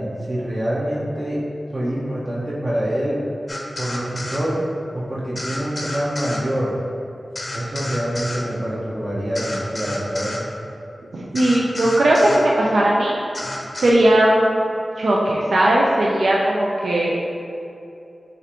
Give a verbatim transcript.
si realmente soy importante para él por lo que soy o porque tiene un plan mayor. Eso realmente me perturbaría demasiado, ¿sabes? Sí, yo creo que si me pasara a mí sería un choque, ¿sabes? Sería como que